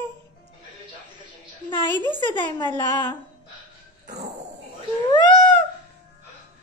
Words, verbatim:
नाही दिसत आहे मला.